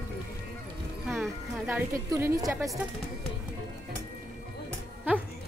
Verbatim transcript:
হ্যাঁ হ্যাঁ দাঁড়িটা তুলে নিস চাপাসটা। হ্যাঁ